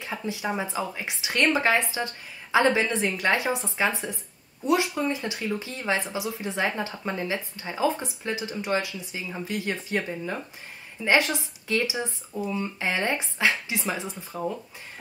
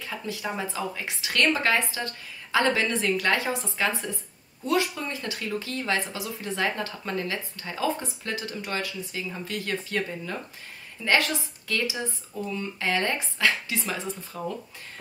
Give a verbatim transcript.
hat mich damals auch extrem begeistert. Alle Bände sehen gleich aus. Das Ganze ist ursprünglich eine Trilogie, weil es aber so viele Seiten hat, hat man den letzten Teil aufgesplittet im Deutschen. Deswegen haben wir hier vier Bände. In Ashes geht es um Alex. Diesmal ist es eine Frau.